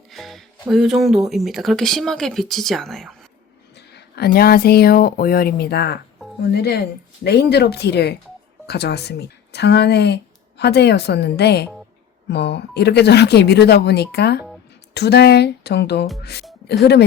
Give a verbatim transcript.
뭐 이 정도입니다. 그렇게 심하게 비치지 않아요. 안녕하세요, 오열입니다. 오늘은 레인드롭 티를 가져왔습니다. 장안의 화제였었는데 뭐 이렇게 저렇게 미루다 보니까 두 달 정도 흐름에